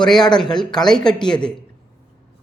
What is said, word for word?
உரையாடல்கள் களை கட்டியது.